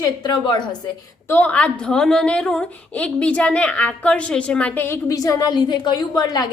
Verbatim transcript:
ક્ષેત્રબળ હશે તો આ ધન અને ઋણ એકબીજાને આકર્ષે છે, માટે એકબીજાના લીધે કયું બળ લાગે